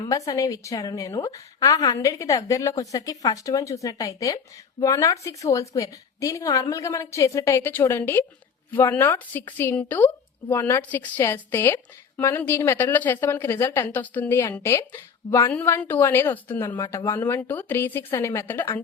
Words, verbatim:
Numbers అనేవి ఇచ్చాను నేను. ఆ హండ్రెడ్ కి దగ్గరలోకి వచ్చేసరికి ఫస్ట్ వన్ చూసినట్టయితే one not six whole square. దీనికి నార్మల్ గా మనకు చేసినట్టయితే చూడండి, one not six into one not six చేస్తే మనం దీని మెథడ్ లో చేస్తే మనకి రిజల్ట్ ఎంత వస్తుంది అంటే వన్ వన్ టూ అనేది వస్తుంది అనమాట. One one two three six అనే మెథడ్.